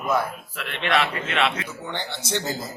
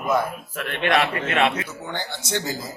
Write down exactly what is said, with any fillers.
हुआ है। सर मेरा आखिर मेरा आखिर है, अच्छे बिल हैं।